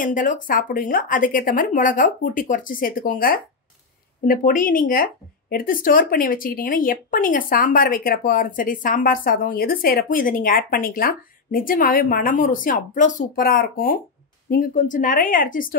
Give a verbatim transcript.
எந்த அளவுக்கு சாப்பிடுவீங்களோ அதுக்கேற்ற மாதிரி மிளகாவை கூட்டி குறைச்சி சேர்த்துக்கோங்க. இந்த பொடியை நீங்கள் எடுத்து ஸ்டோர் பண்ணி வச்சுக்கிட்டிங்கன்னா எப்போ நீங்கள் சாம்பார் வைக்கிறப்போ சரி, சாம்பார் சாதம் எது செய்கிறப்போ இதை நீங்கள் ஆட் பண்ணிக்கலாம். நிஜமாகவே மனமும் ருசியும் அவ்வளோ சூப்பராக இருக்கும். நீங்கள் கொஞ்சம் நிறைய அரைச்சி ஸ்டோர்